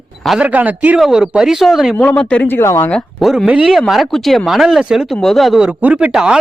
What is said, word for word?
அதற்கான தீர்வை ஒரு பரிசோதனை மூலமா தெரிஞ்சுக்கலாம் வாங்க. ஒரு மெல்லிய மரக்குச்சியை மணல்ல செலுத்தும் போது அது ஒரு குறிப்பிட்ட